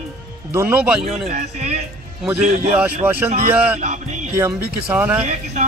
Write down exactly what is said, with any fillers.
दोनों भाइयों ने मुझे ये आश्वासन दिया है कि हम भी किसान हैं।